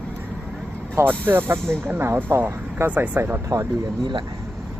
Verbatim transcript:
ถอดเสื้อแป๊บนึงก็หนาวต่อก็ใส่ใส่ถอดถอดดีอย่างนี้แหละ